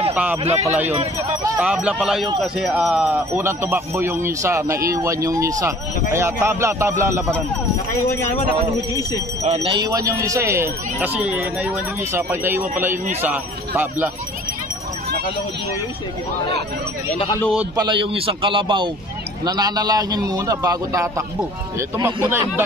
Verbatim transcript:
Tabla pala yun. Tabla pala yun kasi uh, unang tumakbo yung isa, naiwan yung isa. Kaya tabla, tabla labanan. Nakaiwan nga naman, nakaluhod yung isa eh. Uh, naiwan yung isa eh. Kasi naiwan yung isa, pag naiwan pala yung isa, tabla. Nakaluhod yung isa eh. Nakaluhod pala yung isang kalabaw. Nananalangin muna bago tatakbo. Eh, tumakbo na yung